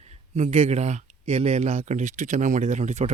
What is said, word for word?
ನುಗ್ಗೆ ಗಿಡ ಎಲೆ ಎಲ್ಲ ಹಾಕೊಂಡು ಎಷ್ಟು ಚೆನ್ನಾಗಿ ಮಾಡಿದ್ದಾರೆ ನೋಡಿ ತೋಟ.